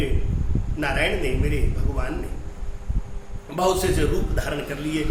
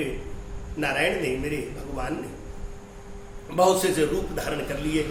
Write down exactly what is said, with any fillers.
नारायण ने, मेरे भगवान ने बहुत से रूप धारण कर लिए।